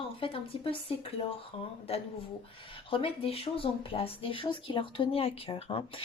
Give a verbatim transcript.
en fait un petit peu s'éclore hein, d'à nouveau, remettre des choses en place, des choses qui leur tenaient à cœur. Hein.